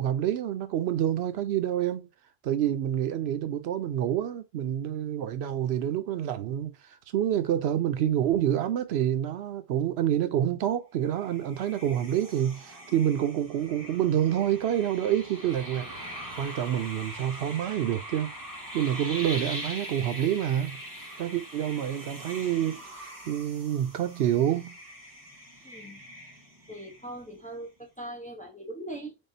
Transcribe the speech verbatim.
hợp lý thôi, nó cũng bình thường thôi, có gì đâu em. Tại vì mình nghĩ, anh nghĩ từ buổi tối mình ngủ á, mình ờ, gội đầu thì đôi lúc nó lạnh xuống cơ thể mình, khi ngủ giữ ấm á, thì nó cũng, anh nghĩ nó cũng không tốt, thì cái đó anh anh thấy nó cũng hợp lý, thì thì mình cũng cũng cũng cũng, cũng bình thường thôi, có gì đâu để ý khi cái lẹt lạc. Quan trọng mình mình sao thoải mái thì được chứ. Nhưng mà cái vấn đề để anh thấy nó cũng hợp lý mà, có cái đâu mà em cảm thấy ừm, khó chịu. Ừ. Thì thôi thì thôi, coi coi như vậy thì đúng đi.